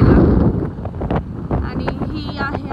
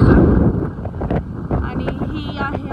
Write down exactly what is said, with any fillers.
आणि ही आहे